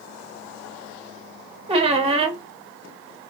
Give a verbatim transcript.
(no speech)